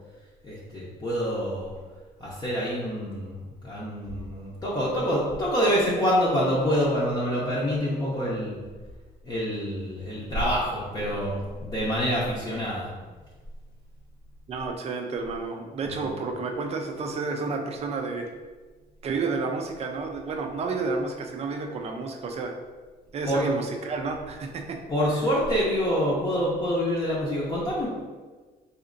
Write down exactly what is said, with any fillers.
este, puedo hacer ahí un, un toco, toco, toco de vez en cuando cuando puedo, cuando me lo permite un poco el, el, el trabajo, pero de manera aficionada. No, excelente, hermano. De hecho, por lo que me cuentas, entonces eres una persona de que vive de la música, ¿no? Bueno, no vive de la música, sino vive con la música, o sea, eres alguien Por, musical, ¿no? por suerte vivo, puedo, puedo vivir de la música. Contame.